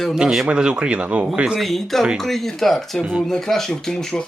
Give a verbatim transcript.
Ні, ні, я маю на увазі Україна. Ну, в Україні, так, в Україні так. Це mm-hmm. було найкраще, тому що